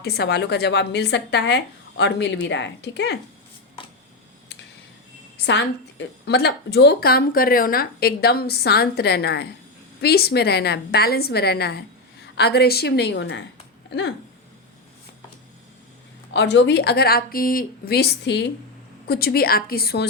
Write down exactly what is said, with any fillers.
के सवालों का जवाब मिल सकता है और मिल भी रहा है। ठीक है, शांत मतलब जो काम कर रहे हो ना एकदम शांत रहना है, पीस में रहना है, बैलेंस में रहना है, अग्रेसिव नहीं होना है, है ना। और जो भी अगर आपकी विश थी, कुछ भी आपकी सोच